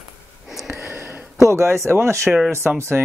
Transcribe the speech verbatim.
Hello guys, I want to share something